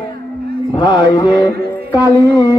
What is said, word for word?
ভাইরে কালী